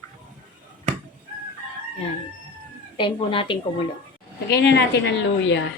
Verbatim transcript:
Yan. Tayo po natin kumulo. Lagay na natin ang luya.